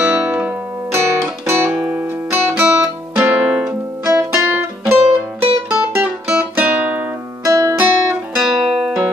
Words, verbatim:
(no speech)